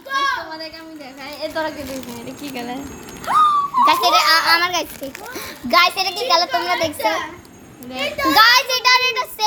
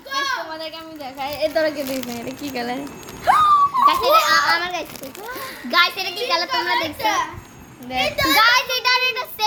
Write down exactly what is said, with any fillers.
তোমাদেরকে আমি দেখাই এই তোরা কে দেখছ এটা কি কালার গাইস এটা আমার গাইস গাইস এটা কি কালার তোমরা দেখছো গাইস এটা এটা